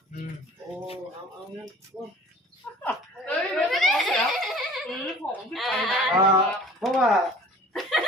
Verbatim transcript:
อืมโอ้เอาเอาเงี้ยเฮ้ยไม่ได้ของเสียซื้อของขึ้นไปนะเพราะว่า